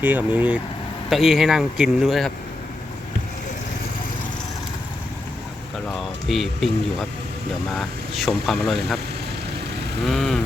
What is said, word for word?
ที่เขามีเก้าอี้ให้นั่งกินด้วยครับก็รอพี่ปิ้งอยู่ครับเดี๋ยวมาชมความอร่อยกันครับอืม